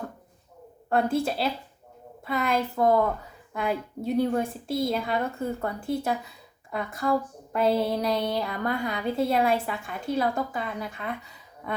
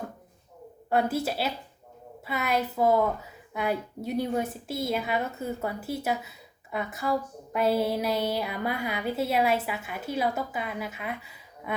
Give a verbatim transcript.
ก่อนที่จะ apply for university นะคะก็คือก่อนที่จะเข้าไปในมหาวิทยาลัยสาขาที่เราต้องการนะคะ